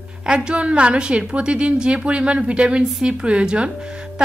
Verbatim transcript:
একজন মানুষের প্রতিদিন যে পরিমাণ ভিটামিন সি প্রয়োজন